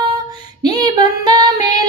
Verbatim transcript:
ನೀ ಬಂದ ಮೇಲೆ